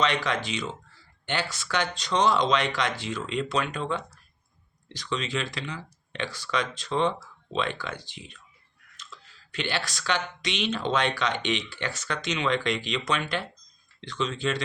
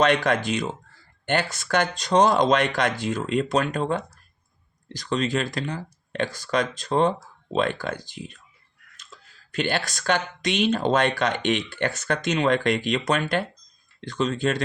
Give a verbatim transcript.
Y का zero, x का छः और वाई का जीरो, ये पॉइंट होगा, इसको भी घेर देना, एक्स का छः वाई का जीरो। फिर एक्स का तीन वाई का एक, एक्स का तीन वाई का एक, ये पॉइंट है, इसको भी घेर देना।